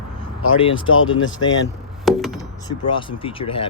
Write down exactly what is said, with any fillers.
already installed in this van. Super awesome feature to have.